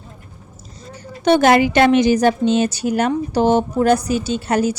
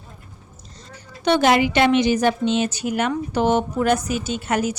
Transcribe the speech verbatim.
তো গাড়িটা আমি রিজার্ভ নিয়েছিলাম, তো পুরো সিটই খালি